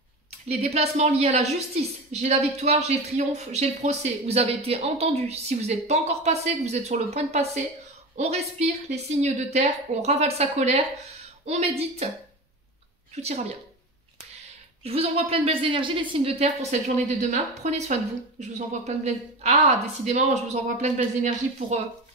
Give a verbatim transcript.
Les déplacements liés à la justice, j'ai la victoire, j'ai le triomphe, j'ai le procès. Vous avez été entendu. Si vous n'êtes pas encore passé, que vous êtes sur le point de passer, on respire les signes de terre, on ravale sa colère, on médite, tout ira bien. Je vous envoie plein de belles énergies, les signes de terre, pour cette journée de demain. Prenez soin de vous. Je vous envoie plein de belles... Ah, décidément, je vous envoie plein de belles énergies pour... Euh...